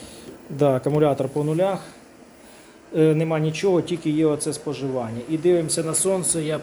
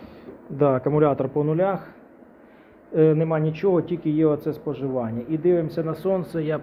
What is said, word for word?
Да, акумулятор по нулях. Нема нічого, тільки є оце споживання. І дивимося на сонце, я